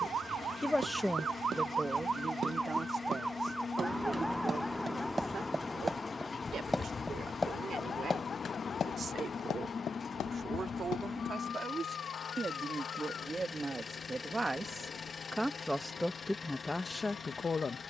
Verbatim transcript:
He was shown the door leading downstairs, opening the door into the flat below. Jävligt anyway, same door. Short organ, I suppose. Dmitry Yevnaev's advice, Count Rostov took Natasha to call on